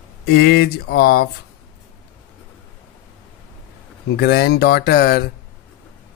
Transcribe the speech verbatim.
age of granddaughter